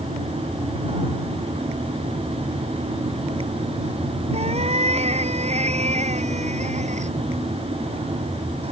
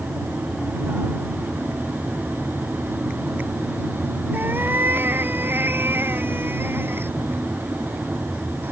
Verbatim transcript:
(no speech)